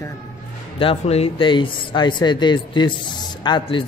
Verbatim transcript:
Definitely, there is. I said there's this at least.